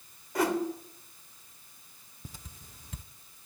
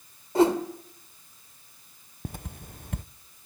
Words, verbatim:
(no speech)